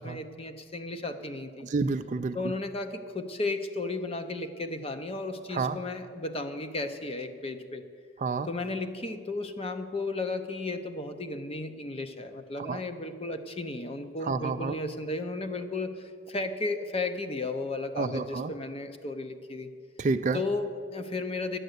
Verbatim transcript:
में इतनी अच्छे से इंग्लिश आती नहीं थी। जी, बिल्कुल, तो बिल्कुल। उन्होंने कहा कि खुद से एक स्टोरी बना के लिख के दिखानी है और उस चीज़ हाँ, को मैं बताऊँगी कैसी है एक पेज पे। तो हाँ, मैंने लिखी तो उस मैम को लगा कि ये तो बहुत ही गंदी इंग्लिश है, मतलब ना हाँ, ये बिल्कुल अच्छी नहीं है, उनको हाँ, हाँ, बिल्कुल हाँ, नहीं पसंद आई। उन्होंने बिल्कुल फेंक के फेंक ही दिया वो वाला हाँ, हाँ, कागज़ जिस पे हाँ, मैंने स्टोरी लिखी थी। ठीक है। तो अ, फिर मेरा